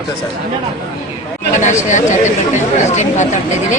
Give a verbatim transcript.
ನಾಶಕ ಜಾತ್ರೆ first time ಮಾತಾಡ್ತಾ ಇದ್ದೀನಿ.